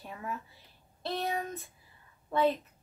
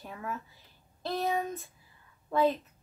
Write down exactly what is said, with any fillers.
camera. And like